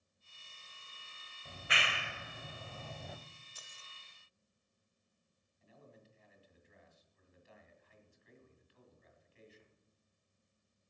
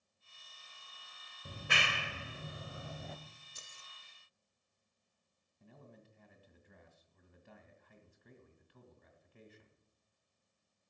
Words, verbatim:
An element added to the dress or to the diet heightens greatly the total gratification.